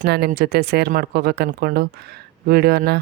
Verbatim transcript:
ನಿಮ್ಮ ಜೊತೆ ಶೇರ್ ಮಾಡ್ಕೋಬೇಕು ಅಂದ್ಕೊಂಡು ವಿಡಿಯೋನ